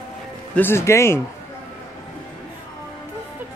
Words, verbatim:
This is game.